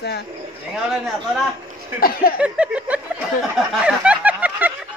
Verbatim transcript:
Đánh nhau lên nè, tôi đây.